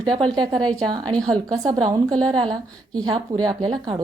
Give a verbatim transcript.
उलट्या पलट्या करायच्या आणि हलकासा ब्राऊन कलर आला की ह्या पुऱ्या आपल्याला काढून